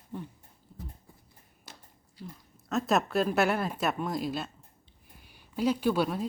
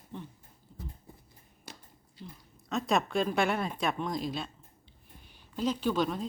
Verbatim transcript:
เอาจับเกินไปแล้วนะจับมืออีกแล้วไม่เรียกจูเบิร์ดมาให้